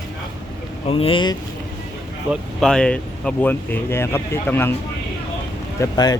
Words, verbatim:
ตรงนี้รถไฟขบวนสีแดงครับที่กำลังจะไป